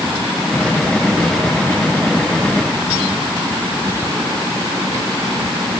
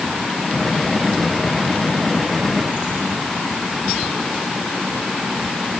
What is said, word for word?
(no speech)